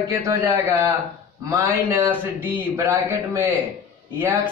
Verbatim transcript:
हो जाएगा minus D bracket में एक्स